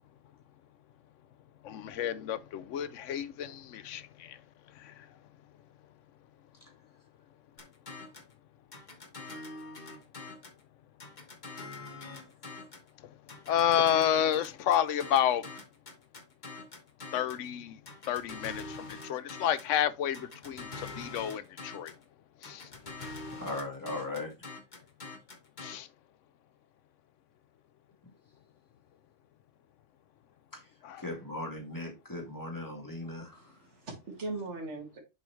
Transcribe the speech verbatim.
I'm heading up to Woodhaven, Michigan. Uh, it's probably about thirty, thirty minutes from Detroit. It's like halfway between Toledo and Detroit. All right, all right. Good morning, Nick. Good morning, Alina. Good morning.